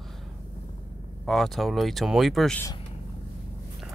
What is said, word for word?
auto lights and wipers.